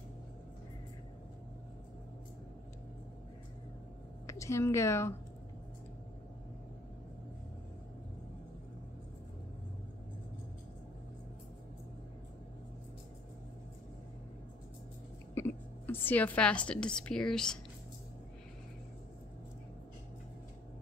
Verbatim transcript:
Look at him go. Let's see how fast it disappears.